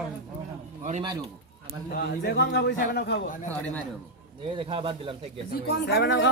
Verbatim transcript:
অরি মারো আমার দিবে কম খাবো সেভেন খাবো অরি মারো এই দেখা বাদ দিলাম থেকে